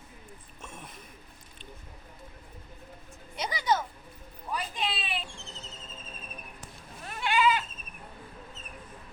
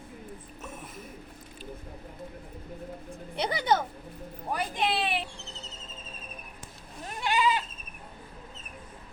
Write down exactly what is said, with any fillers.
দেখো তো ওই যে